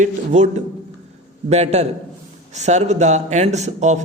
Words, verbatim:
It would better serve the ends of